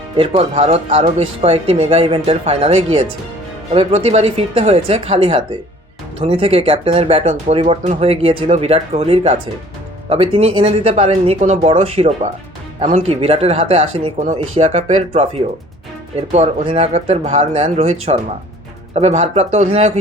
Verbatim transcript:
এরপর ভারত আরও বেশ কয়েকটি মেগা ইভেন্টের ফাইনালে গিয়েছে, তবে প্রতিবারই ফিরতে হয়েছে খালি হাতে। ধোনি থেকে ক্যাপ্টেনের ব্যাটন পরিবর্তন হয়ে গিয়েছিল বিরাট কোহলির কাছে, তবে তিনি এনে দিতে পারেননি কোনো বড় শিরোপা, এমনকি বিরাটের হাতে আসেনি কোনো এশিয়া কাপের ট্রফিও। এরপর অধিনায়কত্বের ভার নেন রোহিত শর্মা, তবে ভারপ্রাপ্ত অধিনায়ক